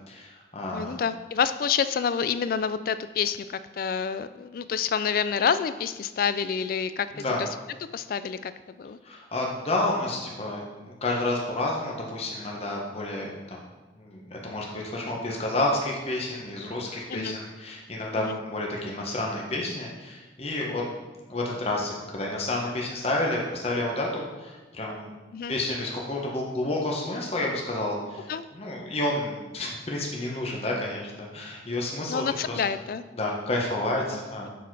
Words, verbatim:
Ой, ну А, да. И вас, получается, на во именно на вот эту песню как-то, э, ну, то есть вам, наверное, разные песни ставили или как-то один раз да. вот эту поставили, как это было? А, да, у нас типа каждый раз по-разному. Допустим, иногда более там, м, это может быть флешмоб из казахских песен, из русских Мгм. песен, иногда Мгм. более такие иностранные песни. И вот в этот раз, типа, когда иностранные песни ставили, поставили вот эту, прям Мгм. песню без какого-то гл- глубокого смысла, я бы сказал. Ну да. Ну, и он, в принципе, не нужен, да, конечно. Ее Но смысл она это просто, цепляет, да? да, кайфовать, а,